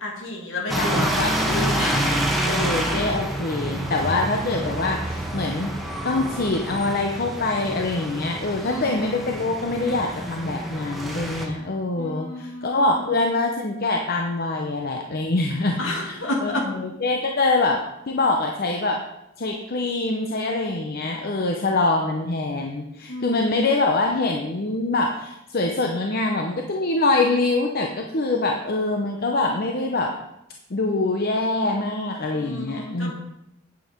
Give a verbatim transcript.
อ่ะที่อย่างนี้เราไม่รู้ไม่โอเคแต่ว่าถ้าเกิดแบบว่าเหมือนต้องฉีดเอาอะไรเข้าไปอะไรอย่างเงี้ยเออถ้าตัวเองไม่ได้เป็นโรคก็ไม่ได้อยากจะทำแบบนั้นเลยเออก็บอกเพื่อนว่าฉันแก่ตามวัยแหละอะไรอย่างเงี้ยเออเจ๊ก็เจอแบบที่บอกอะใช้แบบใช้ครีมใช้อะไรอย่างเงี้ยเออชะลอมันแทนคือมันไม่ได้แบบว่าเห็นแบบสวยสดงดงามแบบมันก็จะมีรอยริ้วแต่ก็คือแบบเออมันก็แบบไม่ได้แบบดูแย่มากอะไรอย่างเงี้ยก็